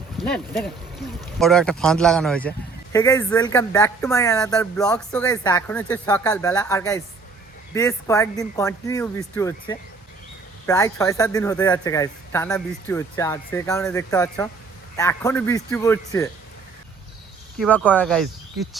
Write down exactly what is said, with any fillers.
বড় একটা ফাঁদ লাগানো হয়েছে। Hey guys, welcome back to my another blog. So guys, এখন হচ্ছে সকালবেলা, আর গাইস বেশ কয়েকদিন কন্টিনিউ বৃষ্টি হচ্ছে, প্রায় ছয় সাত দিন হতে যাচ্ছে গাইস টানা বৃষ্টি হচ্ছে। আর সে কারণে দেখতে পাচ্ছ এখনও বৃষ্টি পড়ছে। কী বা করা গাইস, কিচ্ছু